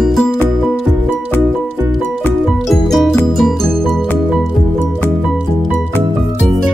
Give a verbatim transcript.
(no speech)